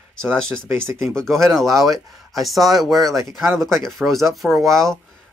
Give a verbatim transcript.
So that's just a basic thing, but go ahead and allow it. I saw it where like it kind of looked like it froze up for a while,